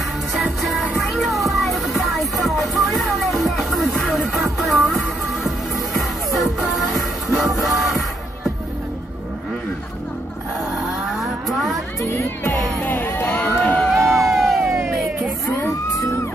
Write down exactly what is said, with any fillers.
Make it feel too